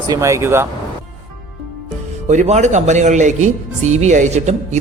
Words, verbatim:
C V അയക്കുക. ഒരുപാട് കമ്പനികളിലേക്ക് C V അയച്ചിട്ടും